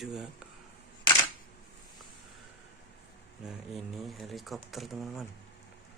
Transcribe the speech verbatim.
juga. Nah ini helikopter teman-teman.